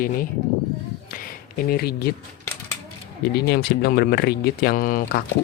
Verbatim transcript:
ini ini rigid, jadi ini yang bisa bilang benar-benar rigid, yang kaku.